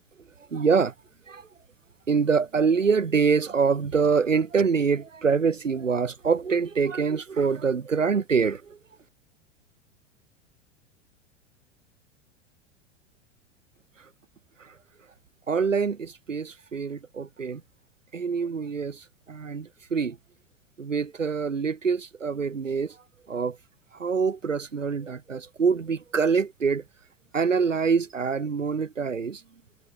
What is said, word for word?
Yeah, in the earlier days of the internet, privacy was often taken for the granted. Online space felt open, anonymous, and free, with uh, little awareness of how personal data could be collected, analyzed, and monetized.